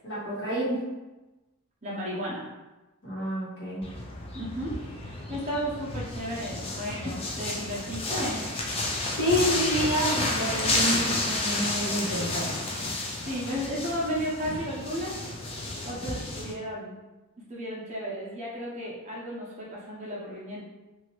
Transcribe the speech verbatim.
La cocaína. La marihuana. Ah, ok. Uh-huh. Ha estado súper chévere, bueno, te divertiste. Sí, sí, ya. Sí, eso va medio fácil algunas, otras estuvieron, estuvieron chéveres. Ya creo que algo nos fue pasando el aburrimiento.